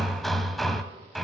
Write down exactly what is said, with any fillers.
(no speech)